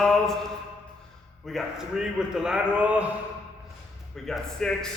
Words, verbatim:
twelve. We got three with the lateral. We got six.